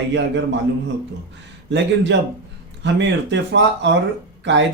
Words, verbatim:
अगर मालूम हो तो। लेकिन जब हमें इर्तिफा और कायदा